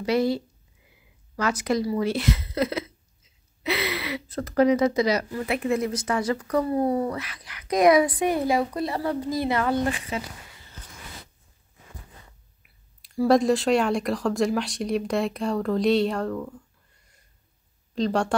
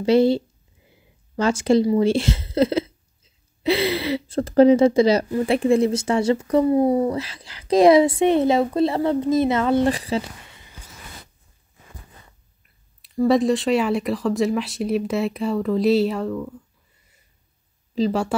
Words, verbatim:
باهي ما عادش كلموني. صدقوني ترى متأكدة اللي باش تعجبكم، وحكاية سهلة وكل أما بنينة على الآخر. نبدلوا شوية على الخبز المحشي اللي يبدا هكا وروليه بالبطاطا